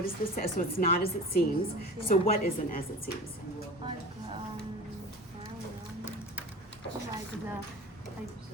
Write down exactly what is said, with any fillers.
What is this? So it's not as it seems. So what isn't as it seems? Like, um, I don't know. Like the, like